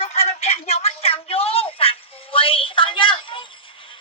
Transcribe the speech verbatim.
Hai bên cạnh nhau mắt chằm vô. Sạc quỳ. Tao dân.